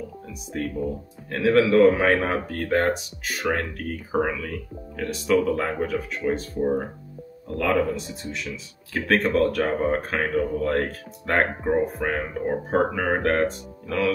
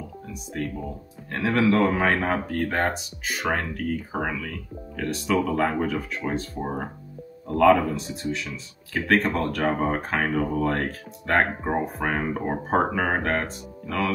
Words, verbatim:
and stable. And even though it might not be that trendy currently, it is still the language of choice for a lot of institutions. You can think about Java kind of like that girlfriend or partner that's, you know,